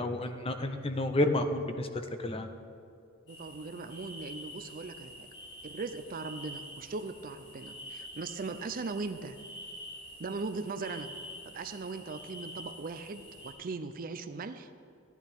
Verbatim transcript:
أو إن إن إنه غير مأمون بالنسبة لك الآن؟ طبعا غير مأمون، لأنه بص هقول لك على حاجة، الرزق بتاع ربنا والشغل بتاع ربنا، بس ما بقاش أنا وأنت، ده من وجهة نظر أنا، ما بقاش أنا وأنت واكلين من طبق واحد، واكلين وفيه عيش وملح